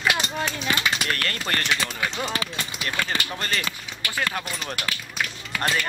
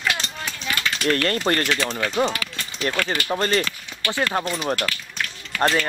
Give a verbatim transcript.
ए यही पहिलोचोटि आउनु भएको ए कसरी तपाईले कसरी थाहा पाउनु भयो त आज